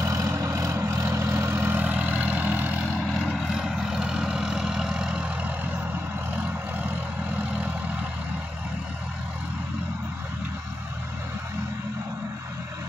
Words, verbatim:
(no speech)